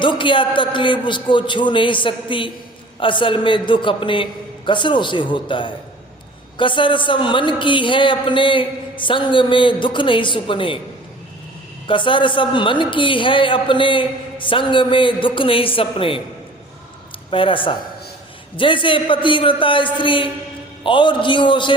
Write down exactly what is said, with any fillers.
दुख या तकलीफ उसको छू नहीं सकती। असल में दुख अपने कसरों से होता है। कसर सब मन की है, अपने संग में दुख नहीं सुपने। कसर सब मन की है, अपने संग में दुख नहीं सपने। पैरा सा, जैसे पतिव्रता स्त्री और जीवों से